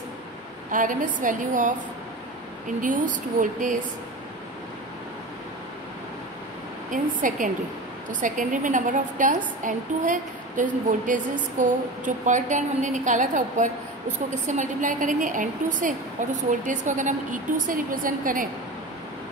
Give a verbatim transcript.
R M S value of induced voltage in secondary, तो secondary में number of turns N to है, तो इन voltages को जो पर टर्न हमने निकाला था ऊपर उसको किससे मल्टीप्लाई करेंगे, एन टू से, और उस वोल्टेज को अगर हम ई टू से रिप्रेजेंट करें